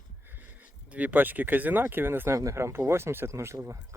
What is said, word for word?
дві пачки казінаків, я не знаю, вони грам по вісімдесят, можливо.